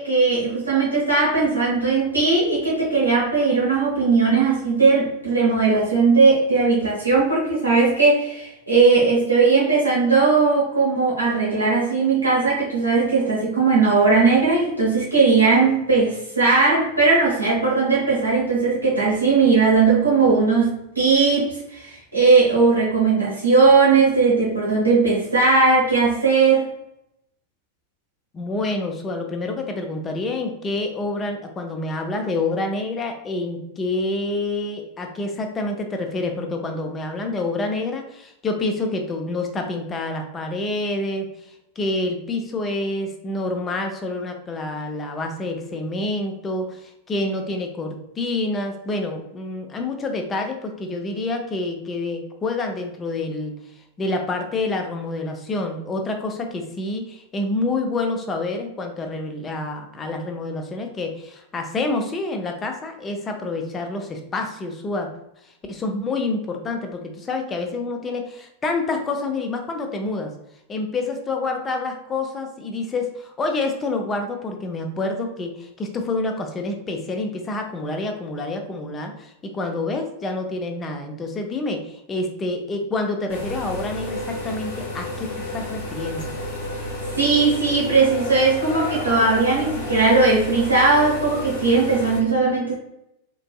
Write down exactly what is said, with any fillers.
que justamente estaba pensando en ti y que te quería pedir unas opiniones así de remodelación de, de habitación, porque sabes que eh, estoy empezando como a arreglar así mi casa, que tú sabes que está así como en obra negra, entonces quería empezar, pero no sé por dónde empezar. Entonces, ¿qué tal si me ibas dando como unos tips eh, o recomendaciones de, de por dónde empezar, qué hacer? Bueno, Sua, lo primero que te preguntaría en qué obra, cuando me hablas de obra negra, en qué, a qué exactamente te refieres, porque cuando me hablan de obra negra, yo pienso que tú no está pintada las paredes, que el piso es normal, solo una- la, la base del cemento, que no tiene cortinas. Bueno, mm, hay muchos detalles, pues que yo diría que, que de- juegan dentro del, de la parte de la remodelación. Otra cosa que sí es muy bueno saber en cuanto a, re- a- a las remodelaciones que hacemos, sí, en la casa, es aprovechar los espacios, Suar. Eso es muy importante porque tú sabes que a veces uno tiene tantas cosas, mira, y más cuando te mudas, empiezas tú a guardar las cosas y dices, oye, esto lo guardo porque me acuerdo que, que esto fue una ocasión especial, y empiezas a acumular y acumular y acumular, y cuando ves ya no tienes nada. Entonces dime, este, eh, cuando te refieres a obra negra, exactamente a qué te estás refiriendo. Sí, sí, preciso, es como que todavía ni siquiera lo he frisado, es como que estoy empezando solamente